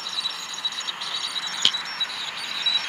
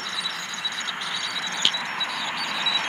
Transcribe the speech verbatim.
(no speech)